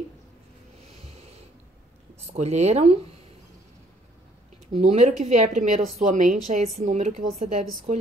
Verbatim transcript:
Escolheram? O número que vier primeiro à sua mente é esse número que você deve escolher.